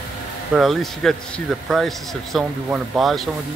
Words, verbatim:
But at least you get to see the prices if somebody want to buy some of these.